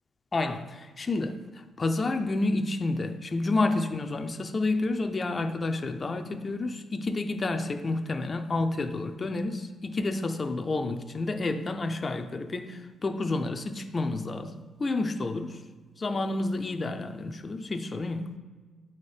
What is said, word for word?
Aynen. Şimdi pazar günü içinde, şimdi cumartesi günü o zaman biz Sasa'da gidiyoruz. O diğer arkadaşları davet ediyoruz. ikide gidersek muhtemelen altıya doğru döneriz. ikide Sasa'da olmak için de evden aşağı yukarı bir dokuz on arası çıkmamız lazım. Uyumuş da oluruz. Zamanımızı da iyi değerlendirmiş oluruz. Hiç sorun yok.